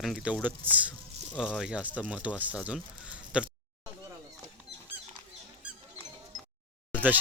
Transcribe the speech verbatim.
कारण की तेवढंच हे असतं, महत्त्व असतं अजून. तर